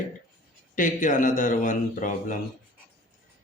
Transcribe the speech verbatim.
Take another one problem.